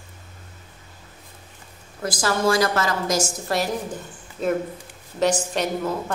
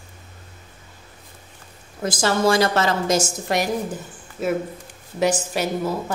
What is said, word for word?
Or someone na parang best friend. Your best friend mo.